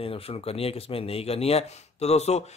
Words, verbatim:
शुरू करनी है, किस में नहीं करनी है। तो दोस्तों